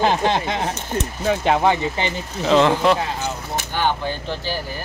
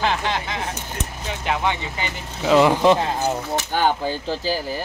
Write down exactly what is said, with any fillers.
เนื่องจากว่าอยู่ใกล้นิกกี้ไม่กล้าเอาโมกล้าไปตัวเจ๊เลย